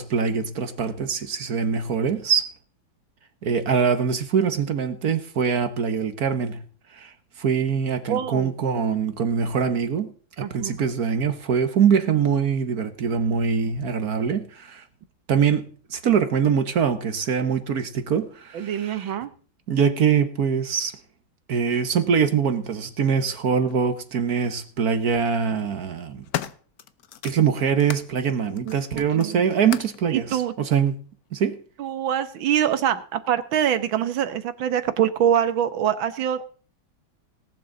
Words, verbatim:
Playgets, otras partes, sí, sí se ven mejores. Eh, a donde sí fui recientemente fue a Playa del Carmen. Fui a Cancún Oh, con, con mi mejor amigo a ajá. principios de año. Fue, fue un viaje muy divertido, muy agradable. También sí te lo recomiendo mucho, aunque sea muy turístico, Dime, ajá. ya que pues eh, son playas muy bonitas. O sea, tienes Holbox, tienes playa Isla Mujeres, playa Mamitas, creo, no sé, hay, hay muchas ¿Y playas. O tú, sea, en- ¿sí? tú has ido, o sea, aparte de, digamos, esa, esa playa de Acapulco o algo, o has ido